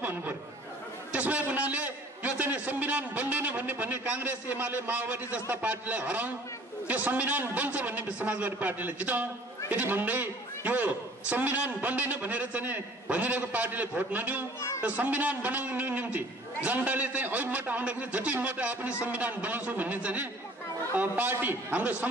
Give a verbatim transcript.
भन्नु पर्यो। त्यसमै उनीहरूले यो चाहिँ संविधान बन्दैन भन्ने भन्ने कांग्रेस एमाले माओवादी जस्ता पार्टीलाई हराउँ, यो संविधान बन्छ भन्ने समाजवादी पार्टीलाई जिताउँ यदि भन्दै यो संविधान बन्दैन भनेर चाहिँ भनिरहेको पार्टीले भोट नदिउँ र संविधान बनाउनु निम्ति जनताले चाहिँ अभिमत आउँदाखेरि जति मत आए पनि संविधान बनाउँछु भन्ने चाहिँ पार्टी हाम्रो